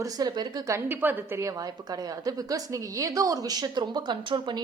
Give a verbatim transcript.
ஒரு சில பேருக்கு கண்டிப்பா அது தெரிய வாய்ப்பு கிடையாது. பிகாஸ் நீங்க ஏதோ ஒரு விஷயத்தை ரொம்ப கண்ட்ரோல் பண்ணி